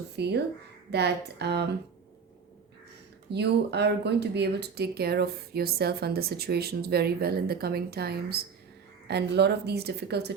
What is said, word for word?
feel that um, you are going to be able to take care of yourself and the situations very well in the coming times. And a lot of these difficult